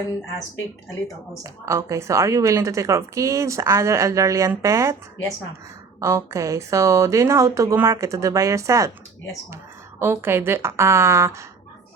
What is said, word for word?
Uh, speak a little also. Okay, so are you willing to take care of kids, other elderly and pet? Yes, ma'am. Okay, so do you know how to go market to do by yourself? Yes, ma'am. Okay, the, uh,